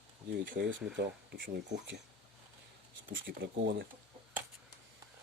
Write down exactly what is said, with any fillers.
девять ха эс металл ручной ковки, спушки прокованы.